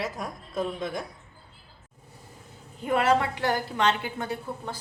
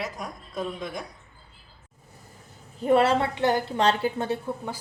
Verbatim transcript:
हा करून बघा. हिवाळा म्हटलं की मार्केटमध्ये खूप मस्त